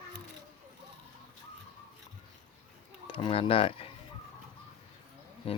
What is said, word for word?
ทำงานได้